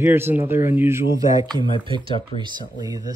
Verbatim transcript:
Here's another unusual vacuum I picked up recently. This